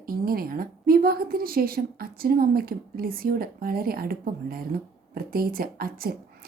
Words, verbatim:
ഇങ്ങനെയാണ്. വിവാഹത്തിന് ശേഷം അച്ഛനും അമ്മയ്ക്കും ലിസിയോട് വളരെ അടുപ്പമുണ്ടായിരുന്നു, പ്രത്യേകിച്ച് അച്ഛൻ.